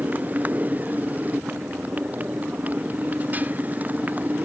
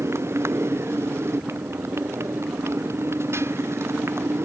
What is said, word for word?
(no speech)